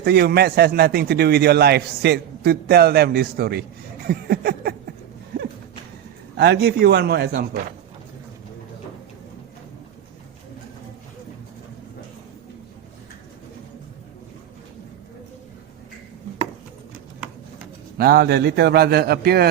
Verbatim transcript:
So your maths has nothing to do with your life. Say, to tell them this story. I'll give you one more example. Now the little brother appears.